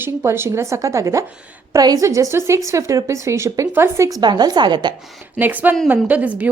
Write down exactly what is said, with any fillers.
Finishing polishing ಎಲ್ಲ ಸಖತ್ತಾಗಿದೆ. Price just six fifty rupees free shipping for six bangles ಆಗುತ್ತೆ. Next one ಬಂದ್ಬಿಟ್ಟು this ಬ್ಯೂ